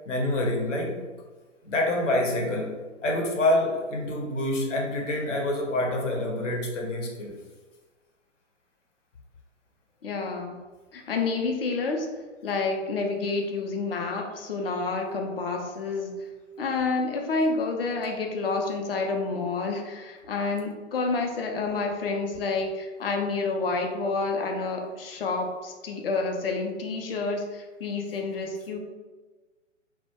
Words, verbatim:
maneuvering like that on bicycle. I would fall into bush and pretend I was a part of an elaborate stunning skill. And Navy sailors like navigate using maps, sonar, compasses. And if I go there, I get lost inside a mall and call my se- uh, my friends like I'm near a white wall and a shop st- uh, selling T-shirts. Please send rescue.